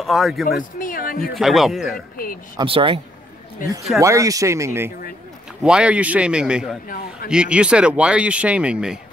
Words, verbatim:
Argument. Post me on your I will. Page. I'm sorry? You why are you shaming me? Why are you shaming me? No, you, you said it. Why are you shaming me?